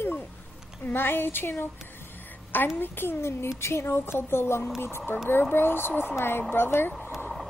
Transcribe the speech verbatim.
my channel, I'm making a new channel called the Long Beach Burger Bros with my brother.